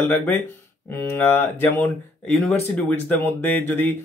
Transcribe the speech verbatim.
রাখবে। যেমন ইউনিভার্সিটি উইডসদের মধ্যে যদি